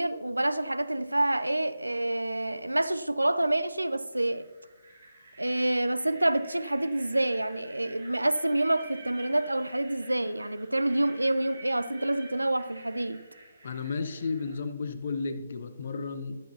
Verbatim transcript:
وبلاش الحاجات اللي فيها ايه, إيه ماشي الشوكولاته ماشي بس إيه بس انت بتشيل حديد ازاي يعني إيه مقسم يومك في التمرينات او الحديد ازاي يعني بتعمل يوم ايه ويوم ايه اصل انت لازم تنوع في الحديد. انا ماشي بنظام بوش بول ليج، بتمرن